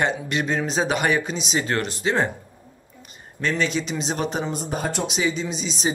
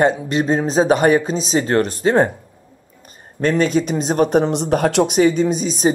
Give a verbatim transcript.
birbirimize daha yakın hissediyoruz, değil mi? Memleketimizi, vatanımızı daha çok sevdiğimizi hissediyoruz.